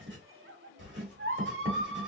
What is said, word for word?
(no speech)